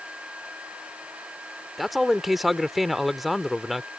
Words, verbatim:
That's all in case Agrafena Alexandrovna